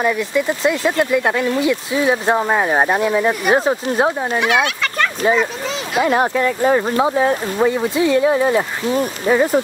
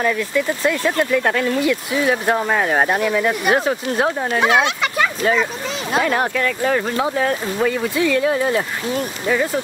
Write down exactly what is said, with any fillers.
On a visité tout ça ici, là, puis là, il est en train de mouiller dessus, là, bizarrement, là, à la dernière minute. Juste au-dessus de nous autres, on a une lumière. Là, ben non, c'est correct, là, je vous le montre, là, voyez-vous-tu, il est là, là, là, là, juste au